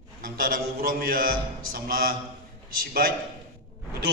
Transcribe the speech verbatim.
Nang tada gugurom ya samla isibay.